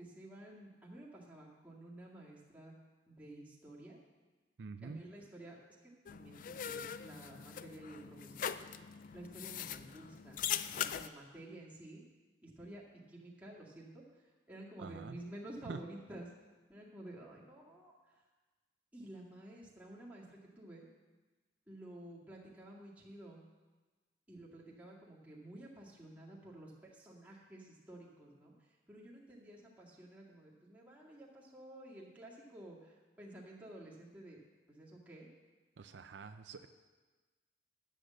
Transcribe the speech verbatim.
se iban, a mí me pasaba con una maestra de historia, uh-huh. que a mí la historia, es que también la materia y el profesor, la historia me gusta, la materia en sí, historia y química, lo siento, eran como uh-huh. de mis menos favoritas, eran como de, ay no, y la maestra, una maestra que tuve, lo platicaba muy chido, y lo platicaba como que muy apasionada por los personajes históricos, ¿no? Pero yo no entendía esa pasión, era como de, pues me vale, ya pasó, y el clásico pensamiento adolescente de, pues ¿eso qué? O sea, ajá,